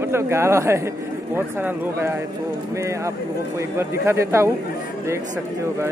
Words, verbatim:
मतलब गा रहा है, बहुत सारा लोग आया है। तो मैं आप लोगों को एक बार दिखा देता हूँ, देख सकते हो गाइस।